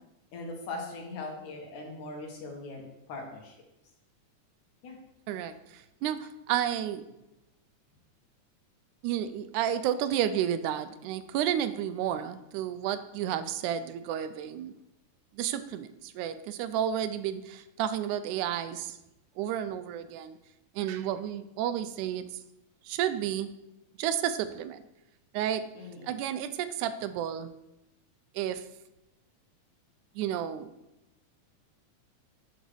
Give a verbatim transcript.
and the fostering healthier and more resilient partnerships. Yeah. Correct. No, I you I totally agree with that, and I couldn't agree more to what you have said regarding the supplements, right? Because we've already been talking about A Is over and over again, and what we always say it's should be just a supplement, right? Mm-hmm. Again, it's acceptable if you know